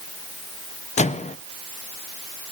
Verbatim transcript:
(no speech)